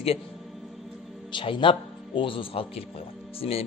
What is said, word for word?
сизге чайнап оозубузга алып келип койгон. Сиз менен